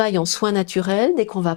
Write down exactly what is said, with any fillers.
en soins naturels, dès qu'on va